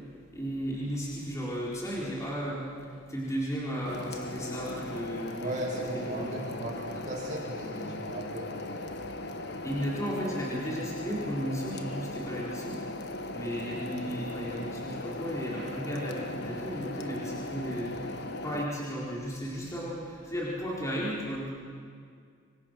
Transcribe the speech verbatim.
Et il esquive genre euh, ça, il dit ah, t'es le D G M à ça fait ça. Euh... Ouais, c'est bon, en fait, on va faire ta scène, je me rappelle. Et bientôt, en fait, il avait déjà esquivé pour l'émission, je ne sais plus c'était pas l'émission, mais il y a une émission, je sais pas quoi, et un gars avait complètement, il avait esquivé pareil, c'est genre juste, juste avant. Tu sais, il y a le point qui arrive, tu vois.